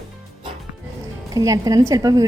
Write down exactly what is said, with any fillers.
കല്യാണത്തിനൊന്നും ചിലപ്പോൾ